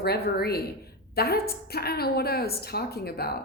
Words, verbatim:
reverie. That's kind of what I was talking about.